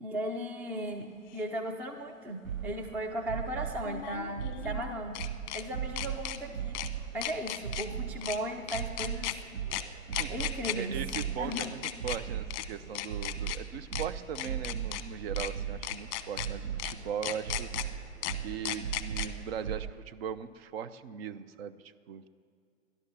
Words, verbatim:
E ele, e ele tá gostando muito. Ele foi com a cara no coração, ele tá se amarrando. Ele também jogou muito aqui. Mas é isso, o futebol ele faz coisas incríveis. Esse ponto é muito forte, né? Essa questão do, do, é do esporte também, né? No, no geral, assim, eu acho muito forte. Mas no futebol eu acho que, que no Brasil eu acho que o futebol é muito forte mesmo, sabe? Tipo,